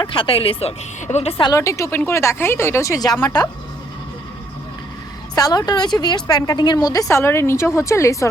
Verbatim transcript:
খাতায় less work এবং এটা সালোয়ারটা একটু ওপেন করে দেখাই। তো এটা হচ্ছে জামাটা, সালোয়ারটা রয়েছে ভিয়ার্স প্যান্ট কাটিং এর মধ্যে, সালোয়ারের নিচেও হচ্ছে লেস ওয়ার্ক